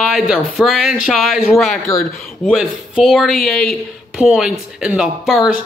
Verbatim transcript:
tied their franchise record with forty-eight points in the first